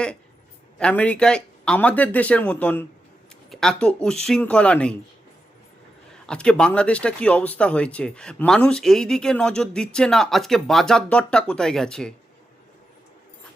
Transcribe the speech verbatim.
আমেরিকায় আমাদের দেশের মতন এত উচ্ছৃঙ্খলা নেই। আজকে বাংলাদেশটা কি অবস্থা হয়েছে, মানুষ এই দিকে নজর দিচ্ছে না। আজকে বাজার দরটা কোথায় গেছে,